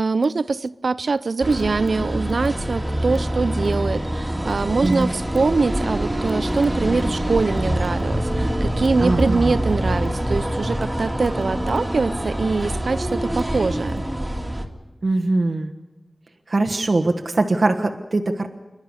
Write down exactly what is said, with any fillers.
А, Можно посы- пообщаться с друзьями, узнать, а, кто что делает. А, Можно вспомнить, а вот э, что, например, в школе мне нравилось, какие мне Ага. предметы нравились. То есть уже как-то от этого отталкиваться и искать что-то похожее. Мгм. Хорошо. Вот, кстати, хор хо ты так хор